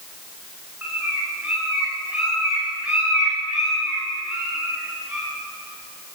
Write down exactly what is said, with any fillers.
(no speech)